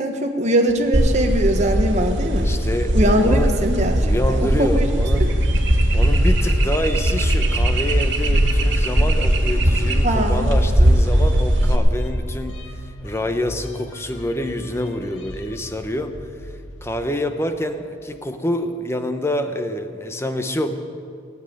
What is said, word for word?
Çok uyarıcı ve şey bir özelliği var değil mi? İşte uyandırıyor seni gerçekten. Uyandırıyor. Onun, onun bir tık daha iyisi şu, kahveyi evde öğüttüğün zaman, o öğütücünün kapağını açtığın zaman o kahvenin bütün rayası, kokusu böyle yüzüne vuruyor, böyle evi sarıyor. Kahveyi yaparken ki koku yanında e, esamesi yok.